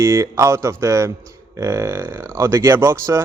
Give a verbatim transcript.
out of the uh, of the gearbox.